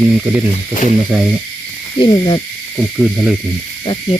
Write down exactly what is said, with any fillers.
กินกระเด็นกระเด็นมาใส่กินก็กลมกลืนกันเลยถึงตะเกียบ